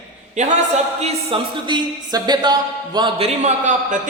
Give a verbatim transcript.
यहाँ सबकी संस्कृति, सभ्यता व गरिमा का प्रतीक